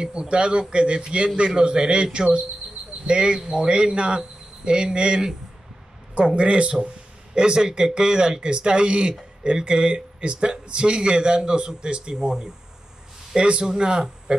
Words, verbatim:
diputado que defiende los derechos de Morena en el Congreso. Es el que queda, el que está ahí, el que está, sigue dando su testimonio. Es una